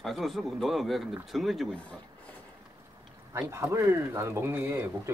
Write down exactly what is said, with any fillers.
아, 그럼 쓰고 너는 왜 근데 등을 지고 있는 거야? 아니 밥을 나는 먹는 게 목적.